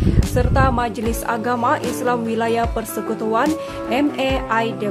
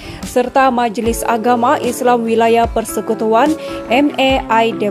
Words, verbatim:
serta Majelis Agama Islam Wilayah Persekutuan M E I D